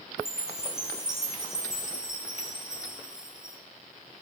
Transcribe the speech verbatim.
(no speech)